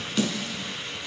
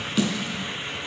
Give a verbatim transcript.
(no speech)